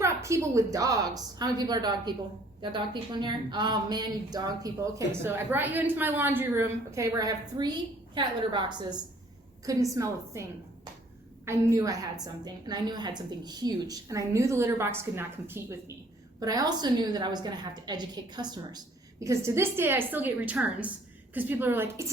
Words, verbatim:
brought people with dogs. How many people are dog people? Got dog people in here? Oh man, you dog people. Okay, so I brought you into my laundry room, okay, where I have three cat litter boxes. Couldn't smell a thing. I knew I had something, and I knew I had something huge, and I knew the litter box could not compete with me. But I also knew that I was gonna have to educate customers, because to this day I still get returns, because people are like, it's